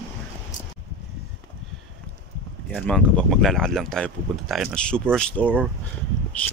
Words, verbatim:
Yan mga kabak, maglalakad lang tayo, pupunta tayo ng Superstore. So